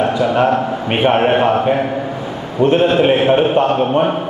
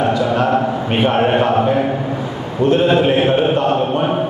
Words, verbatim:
சொன்னார். மிக அழகாக உதிரத்திலே கருத்தாங்கும் முன்